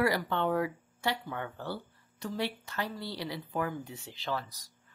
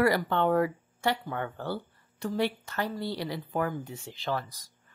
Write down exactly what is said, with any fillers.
empowered Tech Marvel to make timely and informed decisions.